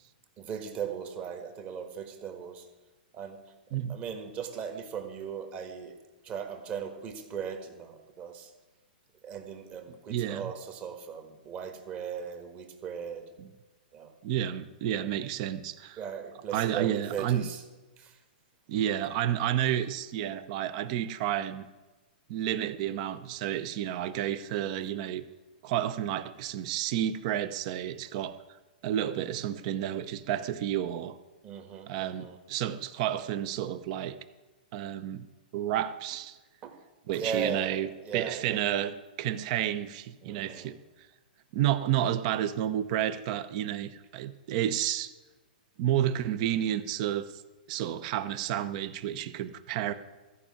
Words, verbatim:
vegetables, right? I take a lot of vegetables, and I Mm. mean, just slightly from you, I try. I'm trying to quit bread, you know, because and then um, quitting Yeah. all sorts of um, white bread, wheat bread, you know, Yeah. Yeah. Makes sense. yeah, I, replacing I that with yeah. I veggies. yeah. I I know it's yeah. Like I do try and limit the amount. So it's, you know, I go for, you know, quite often like some seed bread. So it's got a little bit of something in there which is better for you, or Mm-hmm, um, mm-hmm. some it's quite often sort of like um, wraps, which are, you Yeah, know, bit yeah, yeah. thinner, contain, you know, Mm-hmm. not not as bad as normal bread, but you know, it's more the convenience of sort of having a sandwich which you can prepare